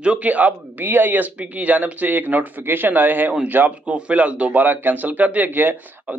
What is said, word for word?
जो कि अब बी आई एस पी की जानिब से एक नोटिफिकेशन आए हैं, उन जॉब्स को फिलहाल दोबारा कैंसिल कर दिया गया है। अब